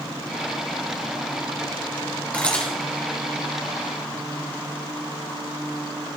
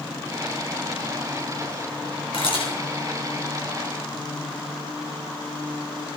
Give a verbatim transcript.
(no speech)